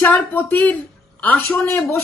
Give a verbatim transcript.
বিচারপতির আসনে বসে